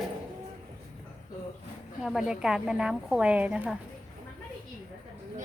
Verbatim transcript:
บรรยากาศแม่น้ำแควนะคะ